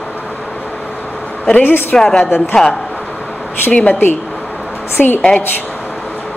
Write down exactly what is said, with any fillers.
registrar ಆದಂಥ Shrimati C H